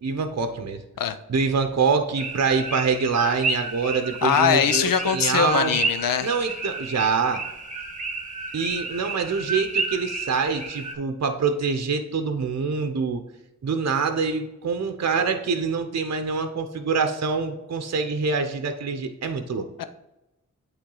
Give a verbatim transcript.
Ivan Koch mesmo. É. Do Ivan Koch pra ir pra Headline agora, depois Ah, de é, isso já aconteceu no anime, né? Não, então, já. E, não, mas o jeito que ele sai, tipo, pra proteger todo mundo, do nada, e como um cara que ele não tem mais nenhuma configuração, consegue reagir daquele jeito. É muito louco.